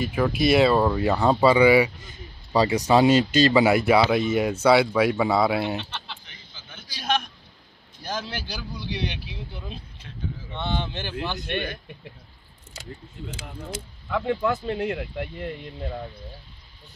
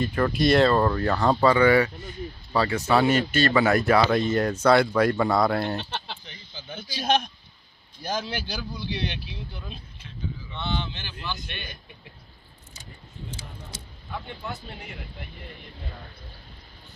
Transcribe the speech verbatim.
चौकी है और यहाँ पर पाकिस्तानी टी बनाई जा रही है। जाहिद भाई बना रहे हैं। अच्छा यार मैं घर भूल गया, यकीन करो ना। हाँ मेरे पास है, अपने पास में नहीं रखता, ये ये मेरा आ गया।